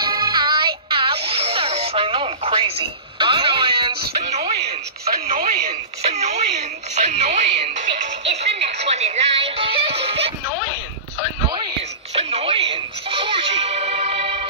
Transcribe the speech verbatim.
I am first. I know I'm crazy. Annoyance. Annoyance. Annoyance. Annoyance. Annoyance. Six is the next one in line. Annoyance. Annoyance. Annoyance. Forty.